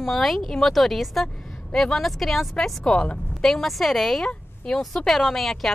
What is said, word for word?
Mãe e motorista levando as crianças para a escola. Tem uma sereia e um super-homem aqui atrás.